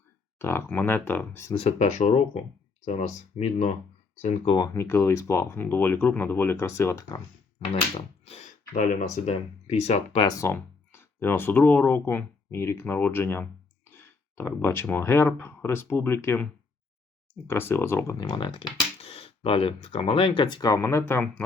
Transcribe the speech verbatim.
Так, монета сімдесят першого року. Це у нас мідно-цинково-нікелевий сплав. Ну, доволі крупна, доволі красива така монета. Далі у нас іде п'ятдесят песо дев'яносто другого року, мій рік народження. Так, бачимо герб республіки. Красиво зроблені монетки. Далі така маленька, цікава монета.